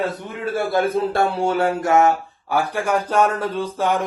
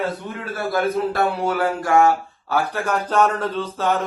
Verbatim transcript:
సూర్యుడితో కలిసి ఉండటం మూలంగా అష్ట కష్టాలను చూస్తారు.